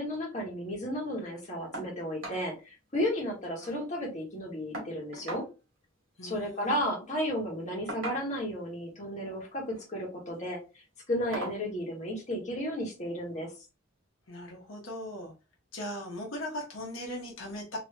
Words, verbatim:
の中にミミズなどの餌を集めておいて、冬になったらそれを食べて生き延びてるんですよ。それから体温が無駄に下がらないようにトンネルを深く作ることで、少ないエネルギーでも生きていけるようにしているんです。なるほど。じゃあ、モグラがトンネルに溜めた